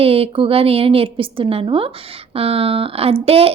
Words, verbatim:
ఎక్కువగా నేను నేర్పిస్తున్నాను. అంటే